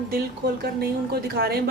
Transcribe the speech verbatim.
दिल खोलकर नहीं उनको दिखा रहे हैं,